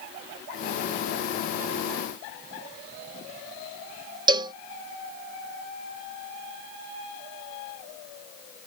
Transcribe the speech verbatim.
(no speech)